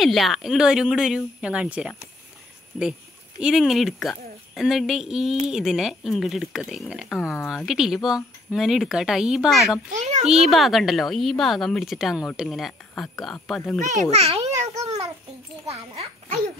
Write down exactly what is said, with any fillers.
ഇല്ല, ഇങ്ങോട്ട് വരൂ ഇങ്ങോട്ട് വരൂ, ഞാൻ കാണിച്ചു തരാം. ദേ ഇതിങ്ങനെ എടുക്കുക, എന്നിട്ട് ഈ ഇതിനെ ഇങ്ങോട്ട് എടുക്കത് ഇങ്ങനെ. ആ കിട്ടിയില്ല ഇപ്പോൾ ഇങ്ങനെ എടുക്കുക കേട്ടോ. ഈ ഭാഗം ഈ ഭാഗം ഉണ്ടല്ലോ, ഈ ഭാഗം പിടിച്ചിട്ട് അങ്ങോട്ട് ഇങ്ങനെ ആക്കുക. അപ്പം അതങ്ങോട്ട് പോകും.